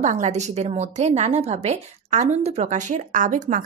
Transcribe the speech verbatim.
বাংলাদেশিদের মধ্যে নানাভাবে আনন্দ প্রকাশের আবেগ মাখা